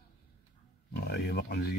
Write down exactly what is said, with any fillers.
ايوه بقى مزيان.